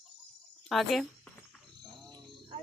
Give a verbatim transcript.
आगे